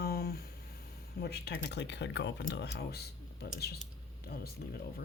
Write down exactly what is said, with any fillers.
Um, which technically could go up into the house, but it's just, I'll just leave it over.